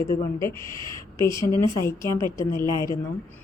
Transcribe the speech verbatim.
ഇതുകൊണ്ട് പേഷ്യൻറ്റിന് സഹിക്കാൻ പറ്റുന്നില്ലായിരുന്നു.